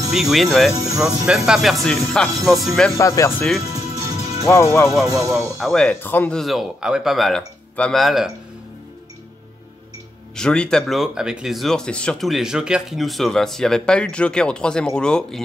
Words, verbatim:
Big win, ouais. Je m'en suis même pas perçu. Je m'en suis même pas perçu. Waouh, waouh, waouh, waouh, waouh. Ah ouais, trente-deux euros. Ah ouais, pas mal. Pas mal. Joli tableau avec les ours et surtout les jokers qui nous sauvent. Hein. S'il n'y avait pas eu de joker au troisième rouleau, il